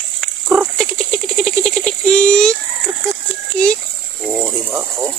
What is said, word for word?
Oh, di ba? Oh.